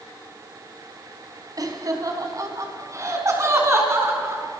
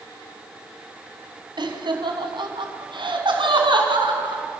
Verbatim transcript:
(no speech)